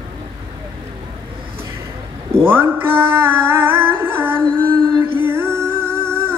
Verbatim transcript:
وكان